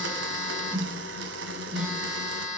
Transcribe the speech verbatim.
(no speech)